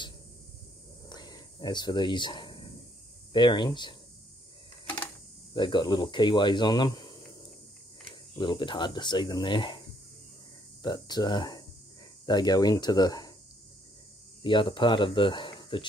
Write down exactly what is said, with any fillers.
As for these bearings, they've got little keyways on them. A little bit hard to see them there, but uh, they go into the the other part of the, the